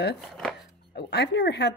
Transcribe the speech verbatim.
I've never had